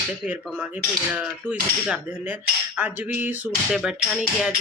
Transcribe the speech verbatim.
ਤੇ ਫੇਰ ਪਵਾਂਗੇ, ਫੇਰ ਢੂਈ ਸਿੱਧੀ ਕਰਦੇ ਹੁੰਦੇ ਆ। ਅੱਜ ਵੀ ਸੂਟ ਤੇ ਬੈਠਾ ਨਹੀਂ ਗਿਆ